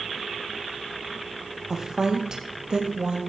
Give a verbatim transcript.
A fight that won